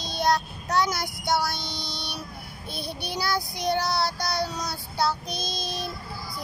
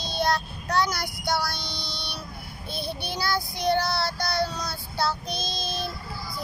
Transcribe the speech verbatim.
إياك نستعين اهدنا الصراط المستقيم